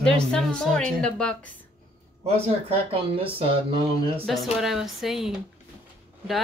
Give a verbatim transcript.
There's some more in the box. Why is there a crack on this side, not on this side? That's what I was saying.